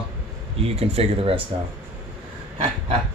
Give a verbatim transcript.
You can figure the rest out.